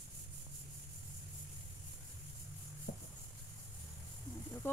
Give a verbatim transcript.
요거